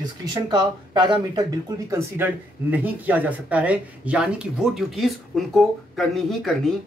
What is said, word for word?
discretion का parameter बिल्कुल भी कंसीडर्ड नहीं किया जा सकता है, यानी कि वो ड्यूटीज उनको करनी ही करनी